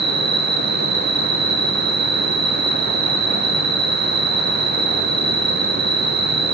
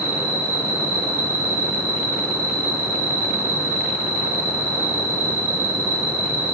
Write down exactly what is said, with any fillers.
(no speech)